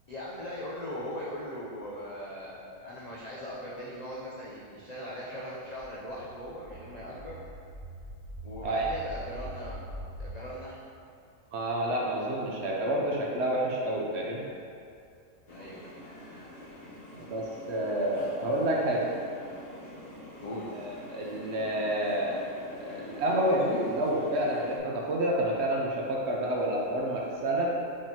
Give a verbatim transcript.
يا عم لا، يقول له، هو يقول له آه، انا مش عايز اجر تاني، يقعد مثلا يشتغل عليها شهر شهر لوحده هو من غير ما يأجر، وبعدين اه. يبقى اجرنا اجرنا احنا. آه، لا ما اظنش، هيبقى برضه شكلها وحش قوي، فاهم. ايوه. بس آه، هقول لك حاجه. قول. ال- القهوه دي لو فعلا ان احنا ناخدها، فانا فعلا مش هفكر بقى ولا احضر مغسله